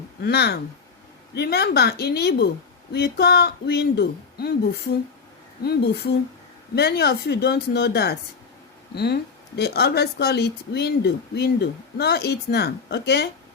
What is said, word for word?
Now, remember in Igbo, we call window mbufu, mbufu. Many of you don't know that. Hmm? They always call it window, window. Know it now, okay?